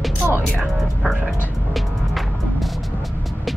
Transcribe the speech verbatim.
Oh yeah, that's perfect.